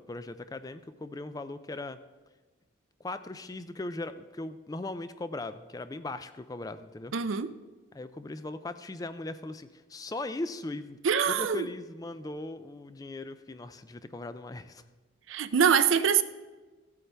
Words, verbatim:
projeto acadêmico, eu cobrei um valor que era quatro x do que eu, que eu normalmente cobrava, que era bem baixo que eu cobrava, entendeu? Uhum. Aí eu cobrei esse valor quatro x, aí a mulher falou assim, só isso? E toda feliz mandou o dinheiro, eu fiquei, nossa, eu devia ter cobrado mais. Não, é sempre assim.